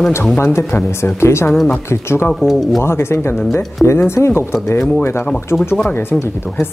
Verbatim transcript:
는 정반대편에 있어요. 게이샤는 막 길쭉하고 우아하게 생겼는데 얘는 생긴 것보다 네모에다가 막 쭈글쭈글하게 생기기도 했어요.